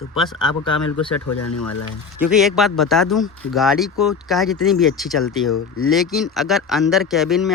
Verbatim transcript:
तो बस आपका काम बिल्कुल सेट हो जाने वाला है। क्योंकि एक बात बता दूं, गाड़ी को चाहे जितनी भी अच्छी चलती हो, लेकिन अगर अंदर कैबिन में